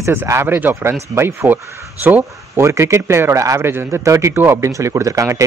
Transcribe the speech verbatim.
This is average of runs by four. So ஒரு cricket பிளேயரோட average வந்து thirty two அப்படின்னு சொல்லி கொடுத்துருக்காங்க.